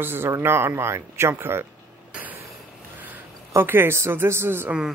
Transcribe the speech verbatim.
Those are not on mine. Jump cut. Okay, so this is um